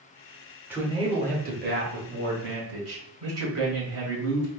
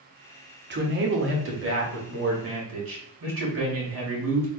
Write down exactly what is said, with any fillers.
To enable him to bat with more advantage, Mister Benyon had removed